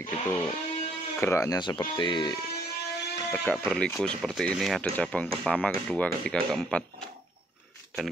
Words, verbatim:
Itu geraknya seperti tegak berliku seperti ini, ada cabang pertama, kedua, ketiga, keempat.